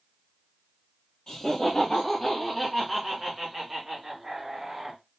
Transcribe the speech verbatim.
(no speech)